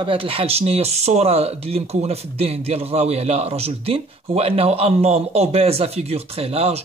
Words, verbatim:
بطبيعة الحال شنو هي الصورة اللي مكونة في الذهن ديال الراوي على رجل الدين؟ هو أنه ان نوم اوبيز فيغور تري لارج،